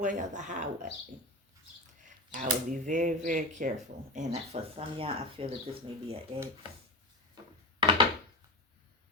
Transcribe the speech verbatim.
way or the highway. I would be very, very careful. And for some of y'all, I feel that this may be an ex.